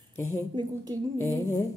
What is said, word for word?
Uhum. Ni kuking. Uhum.